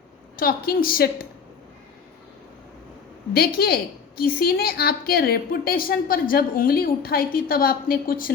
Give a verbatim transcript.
Talking shit. देखिए, किसी ने आपके रेपुटेशन पर जब उंगली उठाई थी तब आपने कुछ